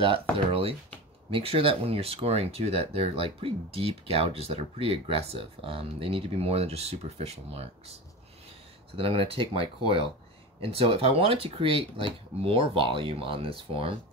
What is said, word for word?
that thoroughly. Make sure that when you're scoring too, that they're like pretty deep gouges that are pretty aggressive. Um, they need to be more than just superficial marks. So then I'm going to take my coil. And so if I wanted to create like more volume on this form,